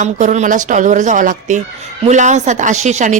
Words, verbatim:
काम करून मला स्टॉलवर जावं लागते. मुलं असतात आशिष आणि